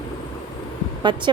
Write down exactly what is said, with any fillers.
பச்சை